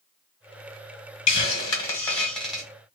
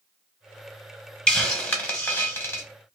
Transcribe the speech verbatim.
(no speech)